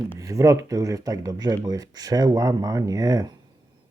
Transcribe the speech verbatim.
Zwrot to już jest tak dobrze, bo jest przełamanie.